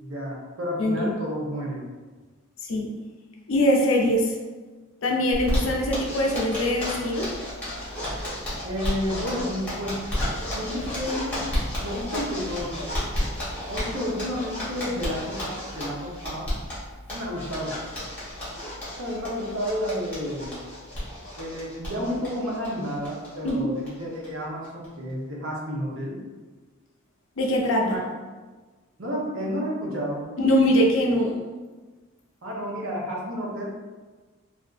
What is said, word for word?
Ya, pero al final Enti- todos mueren. sí. Y de series. ¿También le gustan ese tipo de series de destino? Eh, bueno, pues son series, me gustan de todo. De hecho, últimamente The Last of Us, The Last of Us me ha gustado. ¿Sabes? Me ha gustado la de... eh, ya un poco más animada, pero Ujú. de, de, de Amazon, que es The Hazbin Hotel. ¿De qué trata? ¿No la, eh, no la he escuchado? No, mire que no. Ah, no, mira, Hazbin Hotel